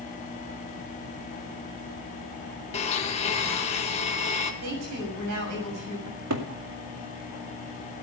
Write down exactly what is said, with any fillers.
Day two, we're now able to